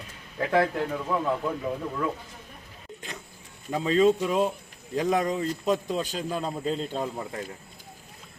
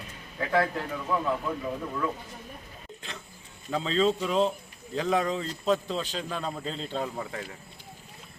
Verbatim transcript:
எட்டாயிரத்தி ஐநூறுரூபா உங்கள் அக்கௌண்ட்டில் வந்து விழும். ನಮ್ಮ ಯುವಕರು ಎಲ್ಲರೂ ಇಪ್ಪತ್ತು ವರ್ಷದಿಂದ ನಮ್ಮ ಡೈಲಿ ಟ್ರಾವೆಲ್ ಮಾಡ್ತಾಯಿದ್ದಾರೆ.